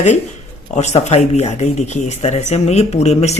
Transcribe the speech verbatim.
गई और सफाई भी आ गई। देखिए इस तरह से हम ये पूरे में